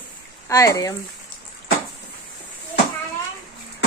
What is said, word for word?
आए रे हम